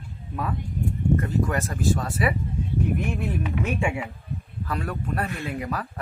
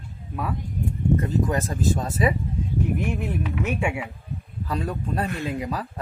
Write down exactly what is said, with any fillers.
माँ, कवि को ऐसा विश्वास है कि वी विल मीट अगेन, हम लोग पुनः मिलेंगे माँ।